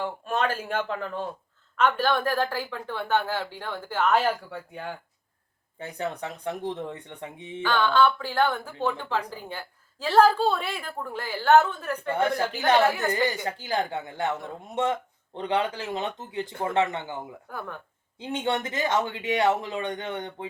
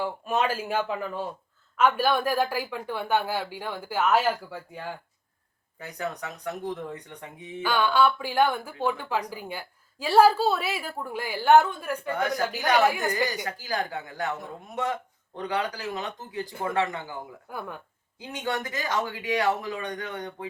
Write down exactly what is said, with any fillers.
மாடலிங்காக பண்ணணும் அப்படிலாம் வந்து எதாவது ட்ரை பண்ணிட்டு வந்தாங்க அப்படின்னா வந்துட்டு ஆயாக்கு பார்த்தியா சங்கூத வயசுல சங்கீத அப்படிலாம் வந்து போட்டு பண்றீங்க. எல்லாருக்கும் ஒரே இதை கொடுங்களேன், எல்லாரும் வந்து ரெஸ்பெக்டபிள் அப்படின்னா ஷக்கீலா இருக்காங்கல்ல, அவங்க ரொம்ப ஒரு காலத்துல இவங்க எல்லாம் தூக்கி வச்சு கொண்டாடினாங்க அவங்கள. ஆமா, இன்னைக்கு வந்துட்டு அவங்க கிட்டே அவங்களோட இது போயிட்டு